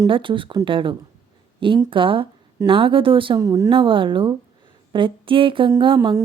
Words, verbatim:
చూసుకుంటాడు. ఇంకా నాగదోషం ఉన్నవాళ్ళు ప్రత్యేకంగా మంగ